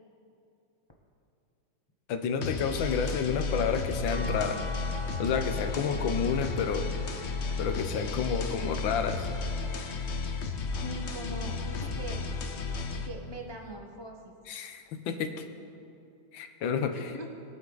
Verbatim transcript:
A ti no te causan gracia algunas palabras que sean raras. O sea, que sean como comunes, pero, pero que sean como, como raras. Como que, que metamorfosis. Pero